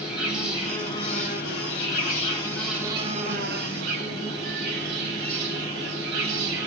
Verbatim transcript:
(no speech)